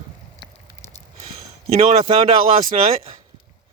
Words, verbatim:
You know what I found out last night?